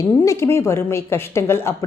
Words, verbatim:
என்றைக்குமே வறுமை கஷ்டங்கள் அப்படி